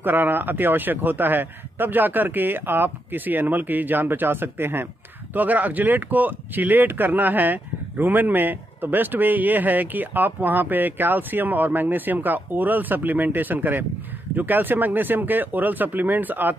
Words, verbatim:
कराना अति आवश्यक होता है, तब जाकर के आप किसी एनिमल की जान बचा सकते हैं। तो अगर ऑक्जेलेट को चिलेट करना है रूमेन में तो बेस्ट वे ये है कि आप वहाँ पे कैल्शियम और मैग्नीशियम का ओरल सप्लीमेंटेशन करें। जो कैल्शियम मैग्नीशियम के ओरल सप्लीमेंट्स आते